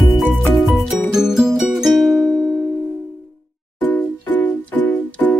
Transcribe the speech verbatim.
(no speech)